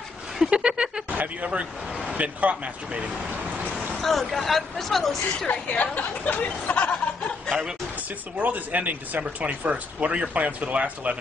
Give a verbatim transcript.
Have you ever been caught masturbating? Oh God, I, there's my little sister right here. All right, well, since the world is ending December twenty-first, what are your plans for the last eleven